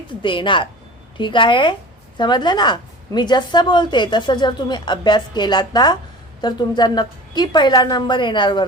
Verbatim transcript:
देणार. ठीक आहे, समजलं ना. मी जसं बोलते तसं जर तुम्ही अभ्यास केलात ना तर तुमचा नक्की पहिला नंबर येणार.